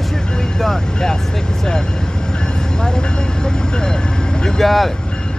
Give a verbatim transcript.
Should be done. Yes, thank you, sir. Slide everything, take care. You got it.